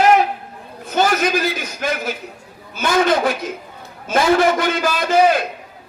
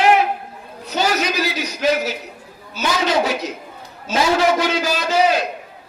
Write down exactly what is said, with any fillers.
ফজিবিলিটি displace হয়েছে মৌন হয়েছে মৌন করি বাদে